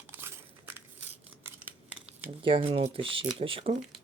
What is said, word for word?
вдягнути щіточку.